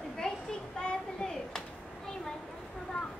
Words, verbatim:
The great big bear balloon. Hey, Mike, let's go back.